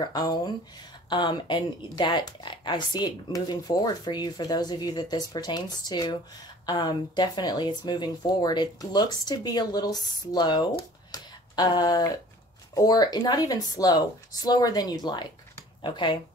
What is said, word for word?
your own. Um, and that I see it moving forward for you, for those of you that this pertains to. Um, definitely it's moving forward. It looks to be a little slow, uh, or not even slow, slower than you'd like. Okay.